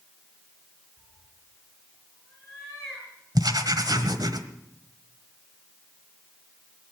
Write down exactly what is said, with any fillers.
(no speech)